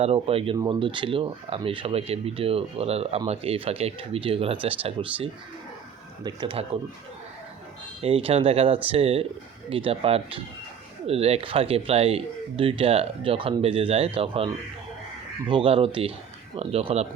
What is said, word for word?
আরও কয়েকজন বন্ধু ছিল, আমি সবাইকে ভিডিও করার আমাকে এই ফাঁকে একটা ভিডিও করার চেষ্টা করছি, দেখতে থাকুন। এইখানে দেখা যাচ্ছে গীতা পাঠ এক ফাঁকে প্রায় দুইটা যখন বেজে যায় তখন ভোগ আরতি, যখন আপনি